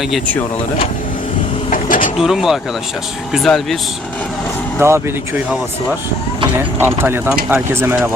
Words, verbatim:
geçiyor oraları. Durum bu arkadaşlar. Güzel bir Dağbeli köy havası var. Yine Antalya'dan herkese merhaba.